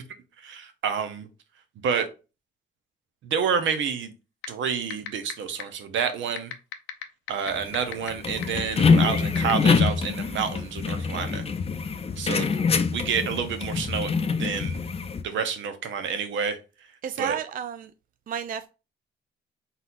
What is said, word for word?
um, but there were maybe three big snowstorms. So that one, uh, another one, and then when I was in college, I was in the mountains of North Carolina. So we get a little bit more snow than the rest of North Carolina anyway. Is But that um my nephew?